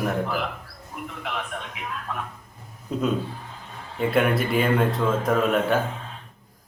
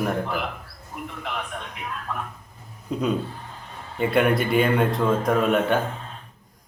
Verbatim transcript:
గుంటూరు కళాశాలకి మనం ఇక్కడ నుంచి డిఎంహెచ్ఓ ఉత్తర్వులట